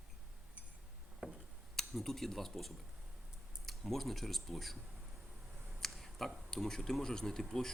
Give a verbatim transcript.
Ну, тут є два способи. Можна через площу. Так? Тому що ти можеш знайти площу